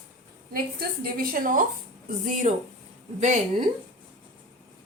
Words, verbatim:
Next is division of zero. When